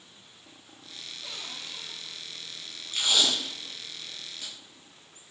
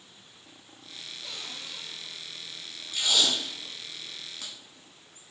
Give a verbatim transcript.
(no speech)